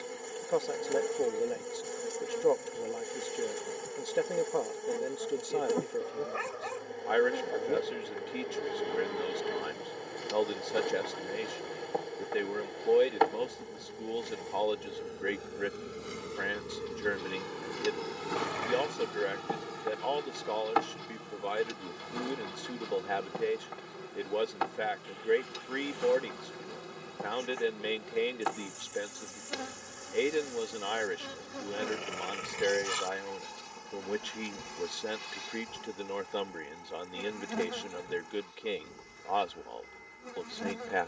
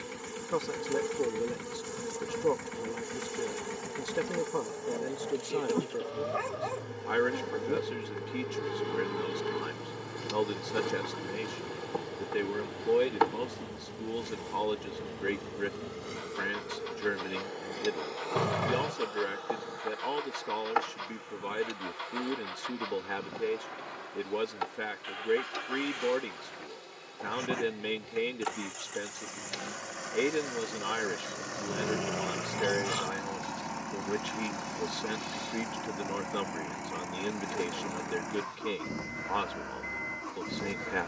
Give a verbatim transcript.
The Cossacks let fall the legs, which dropped with a likely squawk, and stepping apart, they then stood silent for a few minutes. Irish professors and teachers were in those times held in such estimation that they were employed in most of the schools and colleges of Great Britain, France, Germany, and Italy. He also directed that all the scholars should be provided with food and suitable habitation. It was, in fact, a great free boarding school, founded and maintained at the expense of the king. Aidan was an Irishman who entered the monastery of Iona, from which he was sent to preach to the Northumbrians on the invitation of their good king, Oswald, of Saint Patrick.